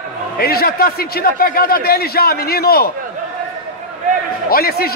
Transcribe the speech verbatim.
Ele já tá sentindo a pegada dele já, menino. Olha esse